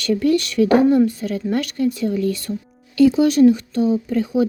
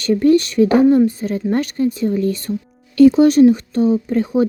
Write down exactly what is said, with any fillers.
ще більш відомим серед мешканців лісу. І кожен, хто приходив